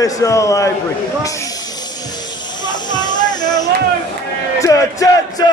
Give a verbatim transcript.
It's all library.